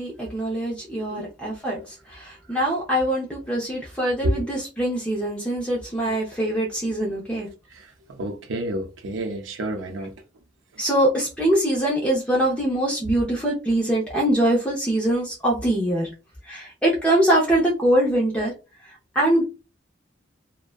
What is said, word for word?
acknowledge your efforts. Now I want to proceed further with the spring season since it's my favorite season, okay? Okay, okay, sure, why not? So, spring season is one of the most beautiful, pleasant, and joyful seasons of the year. It comes after the cold winter and